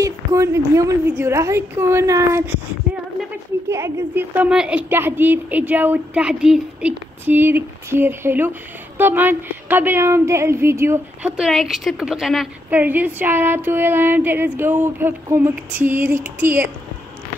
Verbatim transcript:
يكون اليوم الفيديو راح يكون عن نلعب لعبة بيكي أجازي. طبعا التحديث اجا والتحديث كتير كتير حلو. طبعا قبل ما نبدأ الفيديو حطوا لايك اشتركوا بالقناة فرجوا الاشعارات ويلا نبدأ. ليتس جو. بحبكم كتير كتير.